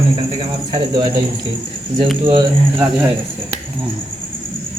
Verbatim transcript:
এখান থেকে আমার ছাড়ে দেওয়াটাই উচিত, যেহেতু রাজি হয়ে গেছে।